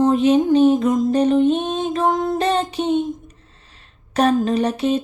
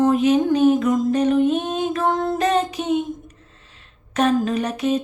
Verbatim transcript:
ఎన్ని గుండెలు ఈ గుండెకి కన్నులకే